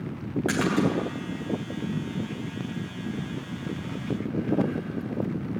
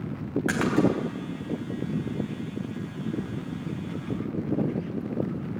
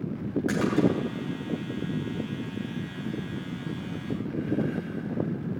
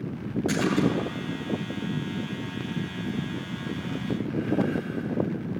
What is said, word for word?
(no speech)